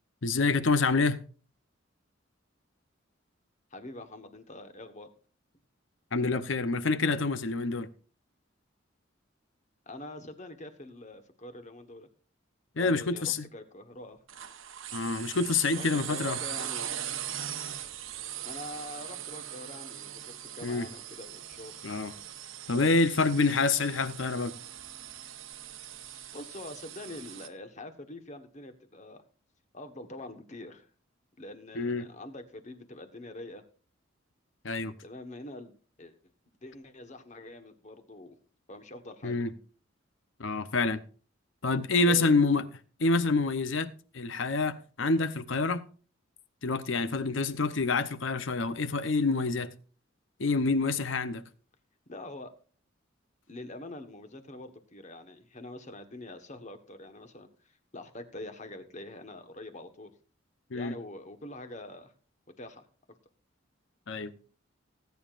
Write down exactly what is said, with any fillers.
ازيك يا توماس عامل ايه؟ حبيبي يا محمد، انت ايه اخبارك؟ الحمد لله بخير، امال فينك كده يا توماس اليومين دول؟ انا صدقني كده في ال- في القاهره اليومين دول. ايه ده مش اخر كنت في يوم رحت الصعيد؟ كده القاهره. اه مش كنت في الصعيد كده من رحت فترة؟ بقى يعني. ما انا رحت بقى القاهره يعني ذاكرت الجامعه هنا امم وكده والشغل. اه طب ايه الفرق بين الحياة الصعيد والحياة في القاهرة بقى؟ بص، هو صدقني ال- الحياه في الريف يعني الدنيا بتبقى افضل طبعا بكتير، لان امم عندك في الريف بتبقى الدنيا رايقه. ايوه. تمام. هنا ال- الدنيا زحمه جامد برضه، فمش افضل حاجه. امم اه فعلا. طيب ايه مثلا ايه. مم... ايه مثلا مميزات الحياة عندك في القاهرة دلوقتي؟ يعني فترة انت بس انت دلوقتي قاعد في القاهرة شوية اهو، ايه ف... ايه المميزات؟ ايه مين مميز الحياة عندك؟ لا، هو للأمانة المميزات هنا برضه كتيرة. يعني هنا مثلا الدنيا سهلة أكتر. يعني مثلا لا احتجت أي حاجة بتلاقيها هنا قريب على طول. يعني امم و- وكل حاجة متاحة أكتر. ايوه.